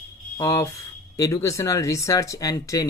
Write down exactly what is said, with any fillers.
of Educational Research and Training